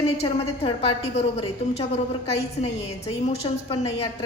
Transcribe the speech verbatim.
नेचरमध्ये third party बरोबर आहे, तुमच्या बरोबर काहीच नाही आहे, याचं इमोशन्स पण नाही,